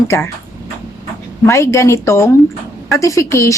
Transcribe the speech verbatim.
ka, may ganitong notification